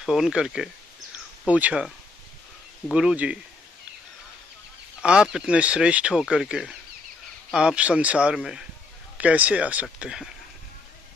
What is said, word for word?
Phone करके पूछा, गुरुजी आप इतने श्रेष्ठ होकर के आप संसार में कैसे आ सकते हैं।